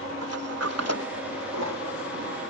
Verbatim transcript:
(no speech)